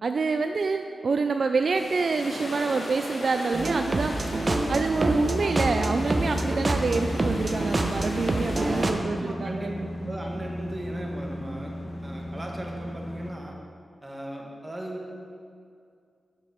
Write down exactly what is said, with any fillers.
அது வந்து ஒரு நம்ம விளையாட்டு விஷயமா நம்ம பேசுறதா இருந்தாலுமே, அதுதான் அது ஒரு உண்மையில அவங்களுமே அப்படித்தானே அத எடுத்துட்டு வந்திருக்காங்க. அந்த மரபையுமே அப்படித்தானே கொண்டு ஆமா. வந்திருக்காங்க. கண்டிப்பா அண்ணன் வந்து ஏன்னா நம்ம நம்ம அ கலாச்சாரத்துல பார்த்தீங்கன்னா, அ அதாவது